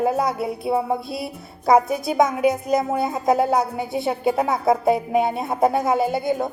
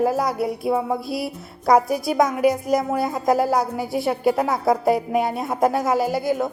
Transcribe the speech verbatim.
लागेल किंवा मग ही काचेची बांगडी असल्यामुळे हाताला लागण्याची शक्यता नाकारता येत नाही आणि हाताने घालायला गेलो